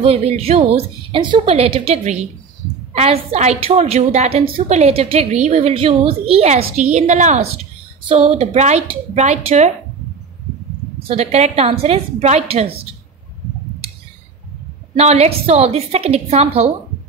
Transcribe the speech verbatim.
we will use in superlative degree. As I told you that in superlative degree we will use est in the last. So the bright, brighter. So the correct answer is brightest. Now let's solve the second example.